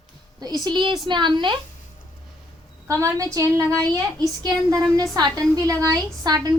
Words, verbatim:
तो इसलिए इसमें हमने कमर में चेन लगाई है। इसके अंदर हमने साटन भी लगाई। साटन